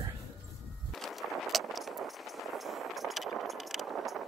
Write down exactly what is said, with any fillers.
(no speech)